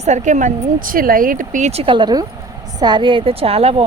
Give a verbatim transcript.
సరికి మంచి light peach colour sari అయితే చాలా బాగుంది.